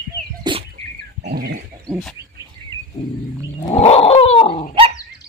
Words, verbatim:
(no speech)